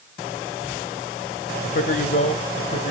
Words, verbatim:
The quicker you go, the quicker